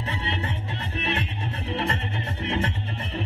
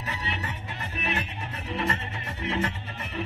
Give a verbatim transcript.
(no speech)